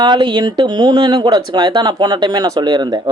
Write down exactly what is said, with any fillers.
நாலு இன்ட்டு மூணுன்னு கூட வச்சுக்கலாம். இதான் நான் போன டைமே நான் சொல்லியிருந்தேன்.